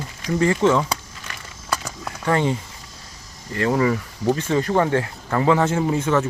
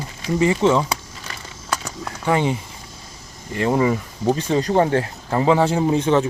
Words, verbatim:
준비했고요. 다행히 예, 오늘 모비스 휴가인데 당번 하시는 분이 있어가지고